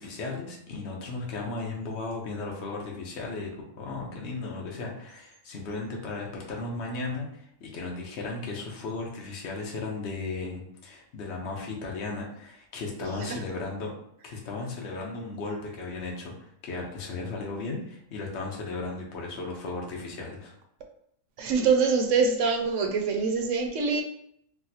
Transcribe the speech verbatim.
artificiales y nosotros nos quedamos ahí embobados viendo los fuegos artificiales y digo, oh, qué lindo, lo que sea, simplemente para despertarnos mañana y que nos dijeran que esos fuegos artificiales eran de, de la mafia italiana, que estaban celebrando, que estaban celebrando un golpe que habían hecho, que antes se había salido bien y lo estaban celebrando y por eso los fuegos artificiales. Entonces ustedes estaban como que felices de, ay, qué lindo.